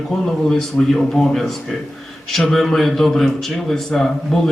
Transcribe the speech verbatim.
виконували свої обов'язки, щоб ми добре вчилися, були